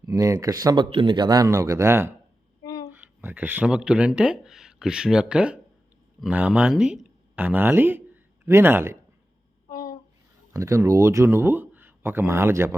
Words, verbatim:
నేను కృష్ణ భక్తుడిని కదా అన్నావు కదా, మరి కృష్ణ భక్తుడు అంటే కృష్ణుడి యొక్క నామాన్ని అనాలి, వినాలి. అందుకని రోజు నువ్వు ఒక మాల జపం